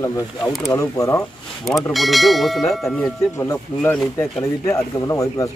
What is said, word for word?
நம்ம அவுட்டர் கழுவ போகிறோம். மோட்டர் போட்டுட்டு ஓசில் தண்ணி வச்சு நல்லா ஃபுல்லாக நீட்டாக கழுவிட்டு அதுக்கப்புறம் ஒயிட் வாஷ்